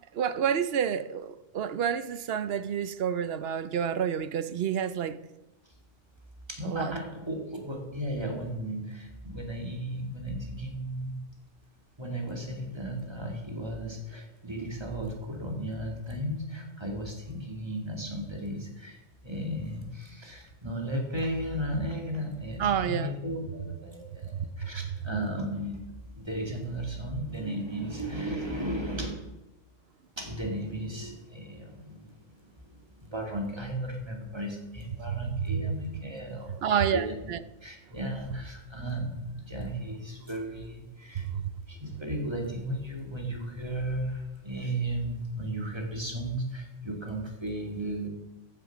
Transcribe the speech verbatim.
What what is the what what is the song that you discovered about Joe Arroyo? Because he has like a No, I, I lot. well, yeah, yeah. When when I when I thinking when I was saying that uh, he was lyrics about colonial times, I was thinking in a song that is eh, No le peguen a la negra, Oh esa yeah. um, there is another song. The name is the name is um, Barrank. I don't remember, but it's in Barranquilla me quedo. Oh yeah. Yeah, yeah, and yeah, he's very he's very good. I think when you when you hear um, when you hear the songs, you can feel